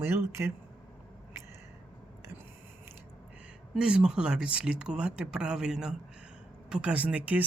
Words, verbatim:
Милки. Не змогла відслідкувати правильно показники